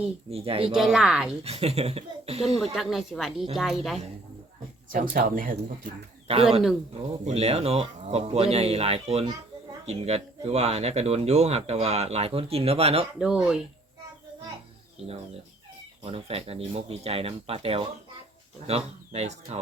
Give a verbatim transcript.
ดีใจดีใจหลายจนบ่จักในสิว่าดีใจได้สองสอบในหึงบ่กินเดือนนึงโอ้คุณแล้วเนาะครอบครัวใหญ่หลายคนกินก็คือว่าเนี่ยก็โดนโยหักแต่ว่าหลายคนกินเนาะป้าเนาะโดยพี่น้องเนี่ยพอน้องแฝดกันดีมกดีใจน้ำป้าแตวเนาะได้ข่าว